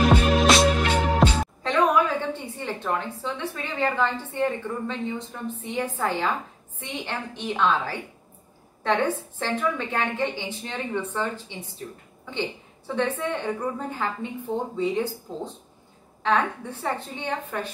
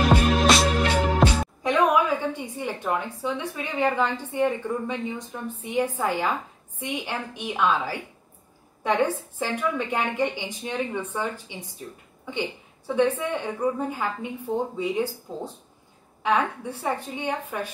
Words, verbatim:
Hello all, welcome to T C Electronics. So in this video we are going to see a recruitment news from C S I R, C M E R I, that is Central Mechanical Engineering Research Institute. Okay, so there is a recruitment happening for various posts, and this is actually a fresh